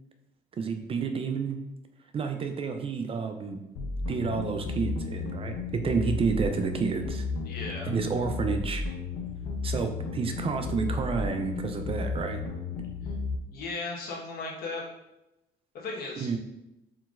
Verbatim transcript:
because he beat a demon. No, he they, they, he um did all those kids in, right? They think he did that to the kids. Yeah. In this orphanage. So he's constantly crying because of that, right? Yeah, something like that. The thing is, mm.